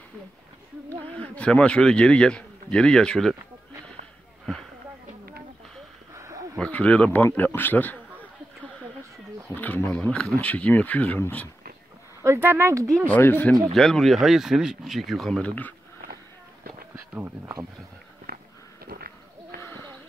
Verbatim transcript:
Sema şöyle geri gel. Geri gel şöyle. Heh. Bak şuraya da bank yapmışlar. Oturma alanı. Kızım çekim yapıyoruz onun için. O yüzden ben gideyim işte. Hayır sen çek. Gel buraya. Hayır seni çekiyor kamera, dur. Yaklaştırma beni kamerada.